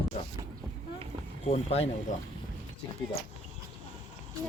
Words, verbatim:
कोण पाय नव्हता चिकपीला